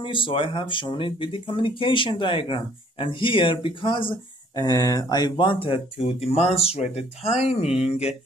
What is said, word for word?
So I have shown it with the communication diagram. And here, because uh, I wanted to demonstrate the timing